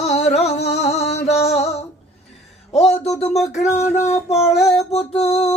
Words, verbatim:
ਰਾਵਾਂ ਦਾ ਉਹ ਦੁੱਧ ਮੱਖਣਾ ਨਾ ਪਾਲੇ ਪੁੱਤ